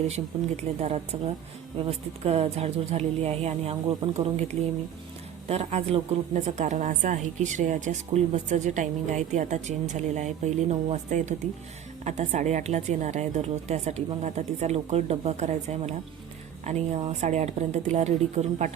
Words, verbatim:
शिंपून घेतले, दारात सगळं व्यवस्थित क झाडझूड झालेली आहे आणि आंघोळ पण करून घेतली आहे मी. तर आज लवकर उठण्याचं कारण असं आहे की श्रेयाच्या स्कूल बसचं जे टायमिंग आहे ते आता चेंज झालेलं आहे. पहिली नऊ वाजता येत होती, आता साडेआठलाच येणार आहे दररोज. त्यासाठी मग आता तिचा लवकर डब्बा करायचा आहे मला आणि साडेआठपर्यंत तिला रेडी करून पाठव